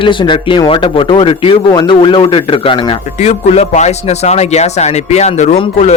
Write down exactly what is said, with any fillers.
ரெண்டு இடத்துலயும் ஓட்ட போட்டு ஒரு டியூப் வந்து உள்ள விட்டுட்டு இருக்கானுங்க. டியூப்குள்ள பாய்சனஸான கேஸ் அனுப்பி அந்த ரூம்குள்ள